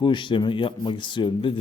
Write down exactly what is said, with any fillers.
bu işlemi yapmak istiyorum dedi.